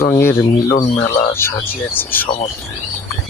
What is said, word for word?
রঙের মিলন মেলা সাজিয়েছে সমুদ্রে।